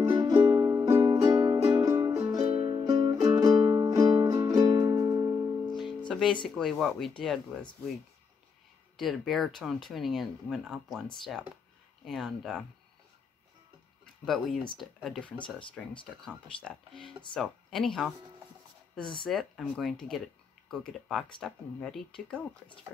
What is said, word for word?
So basically what we did was we did a baritone tuning and went up one step, and uh, but we used a different set of strings to accomplish that. So anyhow, this is it. I'm going to get it, go get it boxed up and ready to go, Christopher.